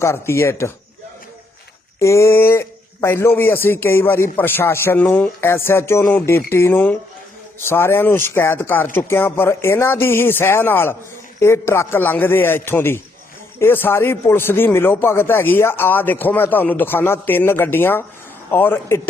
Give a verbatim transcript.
ਕਰਤੀ ਹੈ ਇੱਟ। ਇਹ ਪਹਿਲੋਂ ਵੀ ਅਸੀਂ ਕਈ ਵਾਰੀ ਪ੍ਰਸ਼ਾਸਨ ਨੂੰ, ਐਸ ਐਚ ਓ ਨੂੰ, ਡਿਪਟੀ ਨੂੰ, ਸਾਰਿਆਂ ਨੂੰ ਸ਼ਿਕਾਇਤ ਕਰ ਚੁੱਕੇ ਹਾਂ, ਪਰ ਇਹਨਾਂ ਦੀ ਹੀ ਸਹਿ ਨਾਲ ਇਹ ਟਰੱਕ ਲੰਘਦੇ ਆ ਇੱਥੋਂ ਦੀ। ਇਹ ਸਾਰੀ ਪੁਲਿਸ ਦੀ ਮਿਲੋ ਭਗਤ ਹੈਗੀ ਆ। ਆਹ ਦੇਖੋ, ਮੈਂ ਤੁਹਾਨੂੰ ਦਿਖਾਣਾ ਤਿੰਨ ਗੱਡੀਆਂ ਔਰ ਇੱਟ